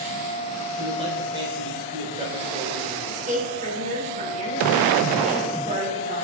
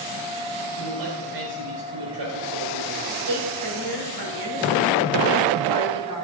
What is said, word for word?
Select the basics to attract more people. Eight prisoners from Indonesia were part of the